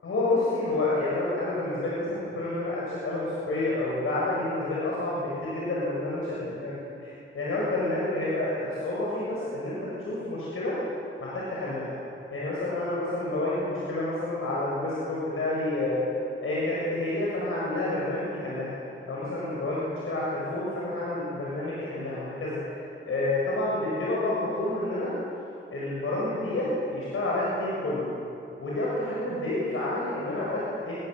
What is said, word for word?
هو بُصّي، هو يعني أنا أنا بالنسبة لي مثلًا كون إن أنا أشتغل نُص كُلّية أو بعد، دي بالنسبة لي أصعب بكتير جدًا من إن أنا أنشأ البرنامج. يعني هو البرنامج هيبقى الصعوبة فيه بس إن أنت تشوف مشكلة محتاج تحلّها. يعني مثلًا أنا مثلًا باواجه مشكلة مثلًا على الwhistleboard بتاعي آه، أيًا كانت إيه هي، فأنا هاعمل لها برنامج يحلّها. لو مثلًا باواجه مشكلة على التليفون، فأنا هاعمل برنامج يحلّها وهكذا. آآ طبعًا ب بيبقى ب مطلوب مننا البرامج ديّة يشتغل عليها الteam كُلّه، ودي أكتر حاجة بتضايقني في عملي، إن أنا أوقات إيه